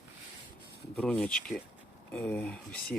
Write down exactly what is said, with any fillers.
бронячки е, всі